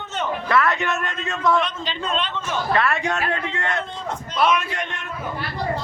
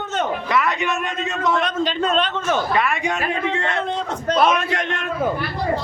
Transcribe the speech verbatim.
కాకినాడ రెడ్డికి పవన్ కళ్యాణ్ రాకూడదు. కాకినాడ రెడ్డికి పవన్ కళ్యాణ్